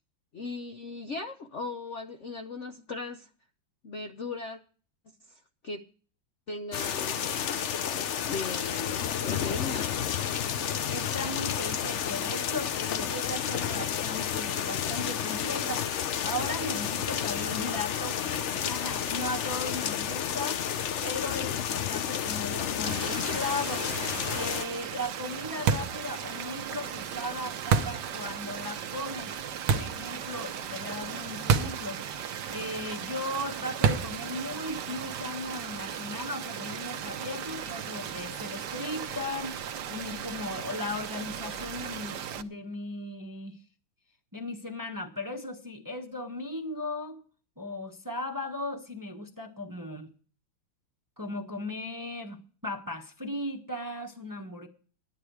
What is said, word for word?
Y ya, o al- en algunas otras verduras que tengan eh, proteína. Estamos perfecto en eso, porque yo la semana pasada estuve bastante completa. Ahora necesito saber un dato. Ajá, no a todos nos gusta, pero es importante tenerlo como cuidado. Eh, la comida rápida no está adaptada cuando la comes. Por ejemplo, te voy a dar un ejemplo. Eh, yo trato de comer muy, muy poco en la semana, o sea, de lunes a viernes, trato de ser estricta, tener como la organización de mi, de mi, de mi semana, pero eso sí, es domingo o sábado, sí me gusta como, como comer papas fritas, una hamburguesa